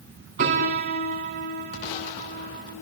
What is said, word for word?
(no speech)